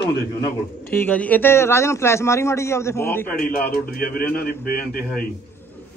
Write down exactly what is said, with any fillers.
ਹੁੰਦੇ ਸੀ ਉਹਨਾਂ ਕੋਲ। ਠੀਕ ਆ ਜੀ। ਇਹ ਤੇ ਰਾਜਨ ਫਲੈਸ਼ ਮਾਰੀ ਮਾੜੀ ਜੀ ਆਪਦੇ ਫੋਨ ਦੀ। ਬਹੁਤ ਭੈੜੀ ਲਾਦ ਉੱਡਦੀ ਆ ਵੀਰੇ ਇਹਨਾਂ ਦੀ, ਬੇਇੰਤਹਾਈ।